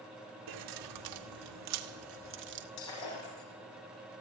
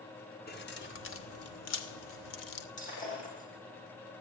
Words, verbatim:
(no speech)